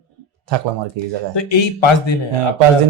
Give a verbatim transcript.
থাকলাম আর কি এই জায়গায়। তো এই পাঁচ দিনে পাঁচ দিন